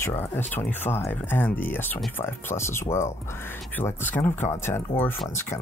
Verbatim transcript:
S twenty-five and the S twenty-five Plus as well. If you like this kind of content or find this kind of